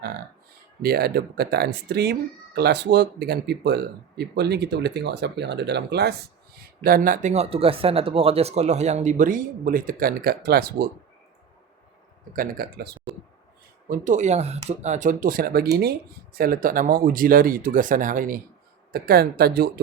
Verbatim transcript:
Ha, dia ada perkataan stream, classwork dengan people. People ni kita boleh tengok siapa yang ada dalam kelas. Dan nak tengok tugasan ataupun kerja sekolah yang diberi, boleh tekan dekat classwork. Tekan dekat classwork. Untuk yang uh, contoh saya nak bagi ni, saya letak nama uji lari tugasan hari ni. Tekan tajuk